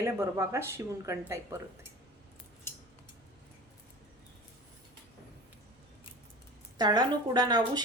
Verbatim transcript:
ಇಲ್ಲ ಬರುವಾಗ ಶಿವನ್ ಕಣ್ ಟೈಪ್ ಬರುತ್ತೆ. ತಳನೂ ಕೂಡ ನಾವು